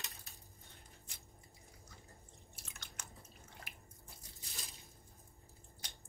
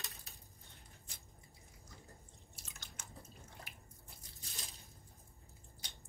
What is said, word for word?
(no speech)